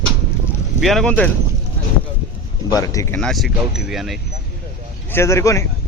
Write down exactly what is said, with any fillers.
बियाणं कोणतं आहे? बरं ठीक आहे, नाशिक गावठी बियाणं आहे. शेजारी कोण आहे?